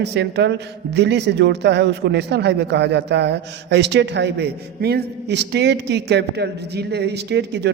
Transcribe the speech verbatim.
Central Delhi से जोड़ता है उसको नेशनल हाईवे कहा जाता है। स्टेट हाईवे मीन्स स्टेट की कैपिटल, जिले स्टेट की जो